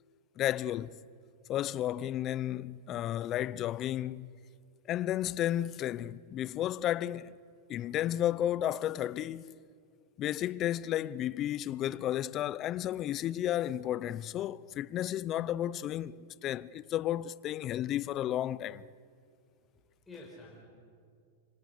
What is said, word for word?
gradual. First walking, then uh, light jogging, and then strength training. Before starting intense workout after thirty, basic tests like B P, sugar, cholesterol, and some E C G are important. So, fitness is not about showing strength, it's about staying healthy for a long time. Yes, and